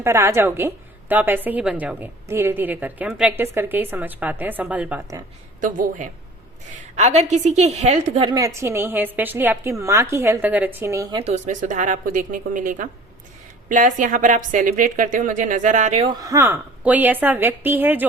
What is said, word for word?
पर आ जाओगे तो आप ऐसे ही बन जाओगे धीरे धीरे करके। हम प्रैक्टिस करके ही समझ पाते हैं, संभल पाते हैं, तो वो है। अगर किसी की हेल्थ घर में अच्छी नहीं है, स्पेशली आपकी माँ की हेल्थ अगर अच्छी नहीं है, तो उसमें सुधार आपको देखने को मिलेगा। प्लस यहाँ पर आप सेलिब्रेट करते हुए मुझे नजर आ रहे हो। हाँ, कोई ऐसा व्यक्ति है जो